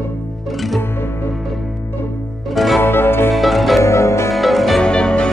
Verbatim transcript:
(no speech)